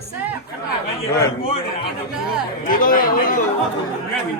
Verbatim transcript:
แซ่บขนาดนี้กินเลย